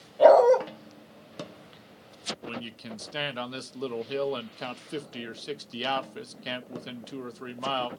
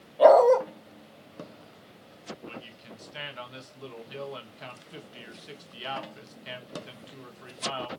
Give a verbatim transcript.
When you can stand on this little hill and count fifty or sixty outfits camped within two or three miles,